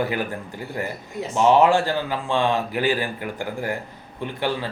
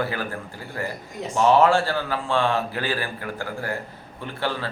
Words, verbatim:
ಹೇಳೋದೇನು ಅಂತ ಹೇಳಿದರೆ ಭಾಳ ಜನ ನಮ್ಮ ಗೆಳೆಯರು ಏನು ಕೇಳ್ತಾರೆ ಅಂದರೆ ಹುಲಿಕಲ್ನ